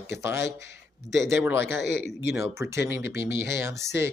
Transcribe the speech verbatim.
If I, they, they were like, I, you know, pretending to be me, hey, I'm sick.